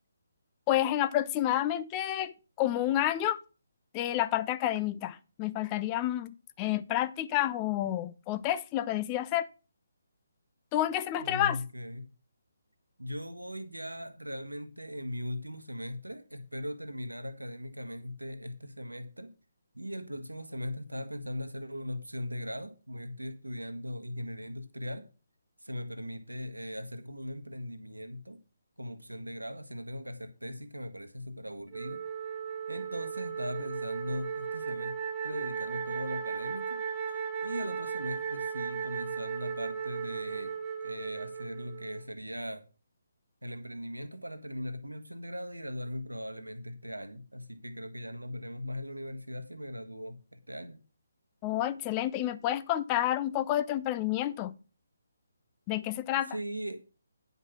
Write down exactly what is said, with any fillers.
Pues en aproximadamente como un año de la parte académica. Me faltarían eh, prácticas o, o test, lo que decida hacer. ¿Tú en qué semestre vas? Ok. Yo voy ya realmente en mi último semestre. Espero terminar académicamente este semestre. Y el próximo semestre estaba pensando hacer una opción de grado. Como yo estoy estudiando ingeniería industrial, se me permite eh, hacer como un emprendimiento como opción de grado. Así no tengo que hacer tesis, que me parece súper aburrido. Entonces estaba pensando este semestre dedicarme todo a lo académico y el otro semestre sí comenzar la parte de eh, hacer lo que sería el emprendimiento para terminar con mi opción de grado y graduarme probablemente este año. Así que creo que ya no nos veremos más en la universidad si me gradúo este año. Oh, excelente. ¿Y me puedes contar un poco de tu emprendimiento? ¿De qué se trata? Sí,